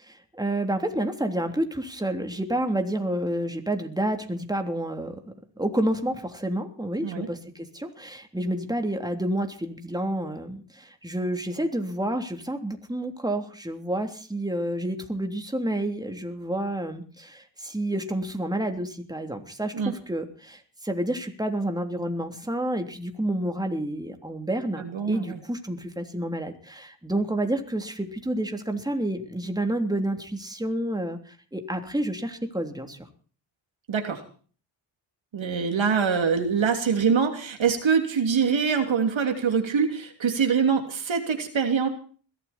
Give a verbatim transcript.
Heu, bah, en fait, maintenant, ça vient un peu tout seul. J'ai pas, on va dire, heu, j'ai pas de date. Je me dis pas: «Bon, heu» au commencement, forcément, oui, je me Ouais. pose ces questions, mais je me dis pas: «Allez, à deux mois, tu fais le bilan», hem. Je j'essaie de voir, j'observe beaucoup mon corps. Je vois si, heu, j'ai des troubles du sommeil. Je vois, hem, si je tombe souvent malade aussi, par exemple. Ça, je trouve Mmh. que ça veut dire que je suis pas dans un environnement sain et puis, du coup, mon moral est en berne Ah et bon? du Ouais. coup, je tombe plus facilement malade. Donc on va dire que je fais plutôt des choses comme ça, mais j'ai maintenant une bonne intuition, heu et après je cherche les causes, bien sûr. D'accord. Et là, heu, là, c'est vraiment est-ce que tu dirais, encore une fois avec le recul, que c'est vraiment cette expérience